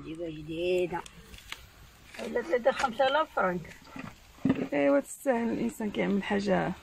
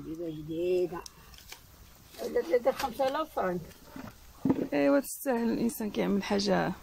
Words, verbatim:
جيبها جديدة ولا ثلاثة خمسة آلاف فرنك. ايوا تستاهل الانسان كيعمل حاجه